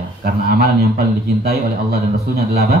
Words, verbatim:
Karena amalan yang paling dicintai oleh Allah dan Rasulnya adalah apa?